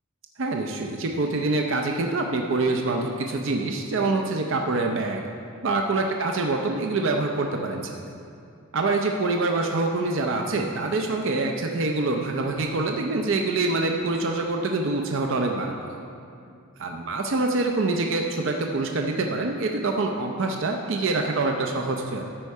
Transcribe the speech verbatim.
হ্যাঁ, নিশ্চয়ই। যে প্রতিদিনের কাজে কিন্তু আপনি পরিবেশ বান্ধব কিছু জিনিস যেমন হচ্ছে যে কাপড়ের ব্যাগ বা কোনো একটা কাঁচের বোতল এগুলো ব্যবহার করতে পারেন চাইলে। আবার এই যে পরিবার বা সহকর্মী যারা আছে তাদের সঙ্গে একসাথে এগুলো ভাগাভাগি করলে দেখবেন যে এগুলি মানে পরিচর্যা করতে কিন্তু উৎসাহটা অনেক বাড়বে। আর মাঝে, মাঝে এরকম নিজেকে ছোট একটা পুরস্কার দিতে পারেন। এতে তখন অভ্যাসটা টিকিয়ে রাখাটা অনেকটা সহজ হয়ে আসবে।